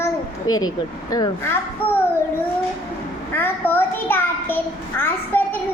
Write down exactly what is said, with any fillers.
Very good. అప్పుడు ఆ కోతి డాక్టర్ ఆసుపత్రి